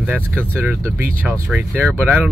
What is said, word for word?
That's considered the beach house right there, but I don't